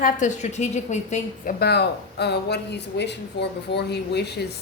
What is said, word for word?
have to strategically think about uh, what he's wishing for before he wishes